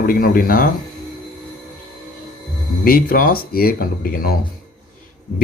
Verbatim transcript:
கண்டுபிடிக்கணும் அப்படின்னா B cross ஏ கண்டுபிடிக்கணும்.